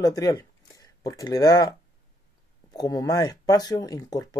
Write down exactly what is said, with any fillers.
lateral, porque le da como más espacio incorporar